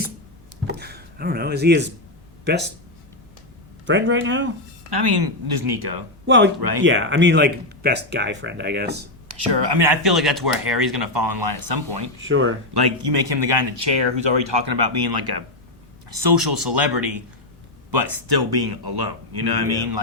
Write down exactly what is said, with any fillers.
I don't know. Is he his best friend right now? I mean, there's Nico. Well, right? Yeah. I mean, like, best guy friend, I guess. Sure. I mean, I feel like that's where Harry's going to fall in line at some point. Sure. Like, you make him the guy in the chair who's already talking about being, like, a social celebrity, but still being alone. You know what yeah. I mean? Like,